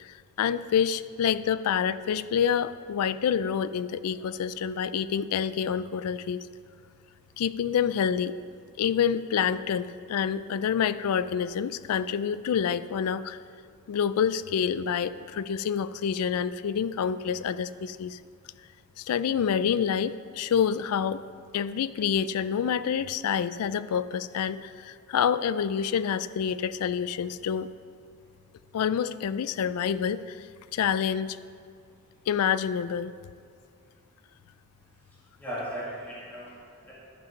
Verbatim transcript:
And fish like the parrotfish play a vital role in the ecosystem by eating algae on coral reefs, keeping them healthy. Even plankton and other microorganisms contribute to life on a global scale by producing oxygen and feeding countless other species. Studying marine life shows how every creature, no matter its size, has a purpose and how evolution has created solutions to almost every survival challenge imaginable. Yeah, exactly. And you know that